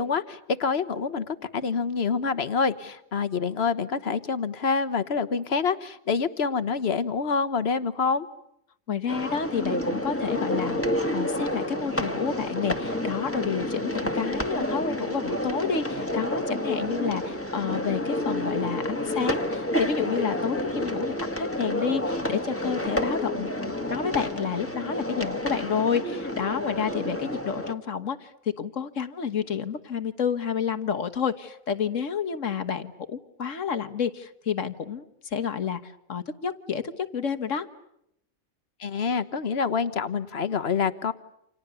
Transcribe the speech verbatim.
luôn á, để coi giấc ngủ của mình có cải thiện hơn nhiều hông ha bạn ơi? À, vậy bạn ơi, bạn có thể cho mình thêm vài cái lời khuyên khác á, để giúp cho mình nó dễ ngủ hơn vào đêm được không? Ngoài ra đó thì bạn cũng có thể, gọi là, ờ, xem lại cái môi trường ngủ của bạn nè, đó, rồi điều chỉnh những cái, ơ, thói quen ngủ vào buổi tối đi. Đó, chẳng hạn như là, ờ, về cái phần, gọi là, ánh sáng, thì ví dụ như là tối khi đi ngủ thì tắt hết đèn đi để cho cơ thể báo động nói với bạn là lúc đó là cái giờ ngủ của bạn rồi. Đó, ngoài ra thì về cái nhiệt độ trong phòng á, thì cũng cố gắng là duy trì ở mức hai mươi tư hai mươi lăm độ thôi. Tại vì nếu như mà bạn ngủ quá là lạnh đi, thì bạn cũng sẽ, gọi là, ờ, thức giấc dễ thức giấc giữa đêm rồi đó. À, có nghĩa là quan trọng mình phải, gọi là, coi